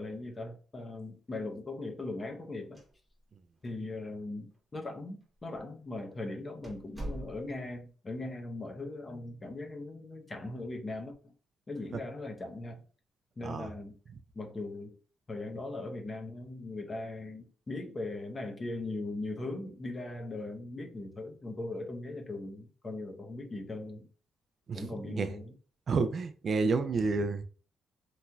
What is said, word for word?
là gì ta, uh, bài luận tốt nghiệp, cái luận án tốt nghiệp á, thì uh, nó rảnh, nó rảnh mà thời điểm đó mình cũng ở Nga, ở Nga mọi thứ ông cảm giác nó, nó chậm hơn ở Việt Nam á, nó diễn ra rất là chậm nha, nên à. là mặc dù thời gian đó là ở Việt Nam người ta biết về cái này kia nhiều nhiều thứ, đi ra đời biết nhiều thứ, còn tôi ở trong ghế nhà trường coi như là tôi không biết gì đâu, vẫn còn nghĩ nghe, ừ, nghe giống như